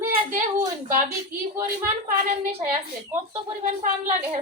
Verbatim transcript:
দেখুন ভাবি কি পরিমাণ পানের নেশায় আছে, কত পরিমাণ পান লাগে।